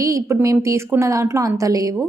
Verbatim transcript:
ఇప్పుడు మేము తీసుకున్న దాంట్లో అంత లేవు.